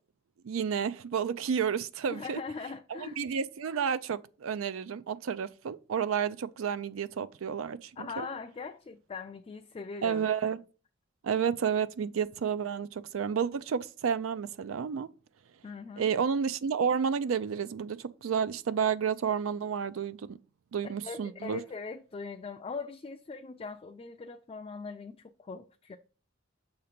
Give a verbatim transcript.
Yine balık yiyoruz tabii. Ama midyesini daha çok öneririm o tarafın. Oralarda çok güzel midye topluyorlar çünkü. Aha, gerçekten midyeyi severim. Evet. Evet evet midye tağı ben de çok seviyorum. Balık çok sevmem mesela ama. Hı hı. Ee, onun dışında ormana gidebiliriz. Burada çok güzel işte Belgrad Ormanı var duydun, Evet, duymuşsundur. evet, evet duydum. Ama bir şey söyleyeceğim. O Belgrad ormanları beni çok korkutuyor.